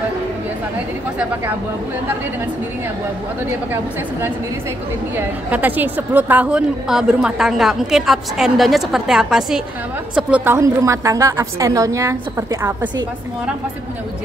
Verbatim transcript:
Biasanya jadi kalau saya pakai abu-abu, ntar dia dengan sendirinya abu-abu, atau dia pakai abu, saya sembilan sendiri, saya ikutin dia. Kata sih sepuluh tahun uh, berumah tangga, mungkin ups and down-nya seperti apa sih? Kenapa? sepuluh tahun berumah tangga, ups and down-nya seperti apa sih? Pas semua orang pasti punya ujian.